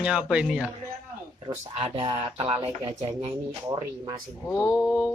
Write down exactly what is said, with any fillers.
Apa ini ya? Terus ada telalai gajahnya ini ori masih. Oh.